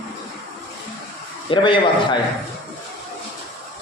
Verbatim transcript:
ఇరవైవ అధ్యాయం